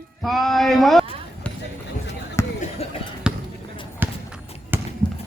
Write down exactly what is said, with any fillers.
Time up.